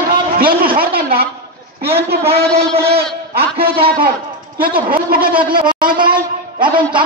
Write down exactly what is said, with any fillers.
BNP সরকার না, BNP বড় দল বলে আখ্যায়িত এখন, কিন্তু ফেসবুকে দেখলে বলা যায় এখন